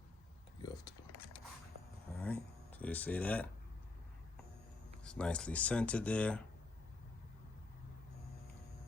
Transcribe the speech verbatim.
You have to. All right. So you see that? It's nicely centered there.